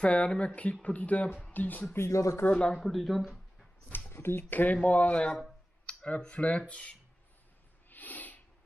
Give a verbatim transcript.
færdig med at kigge på de der dieselbiler, der kører langt på literen. Fordi kameraet er, er flat.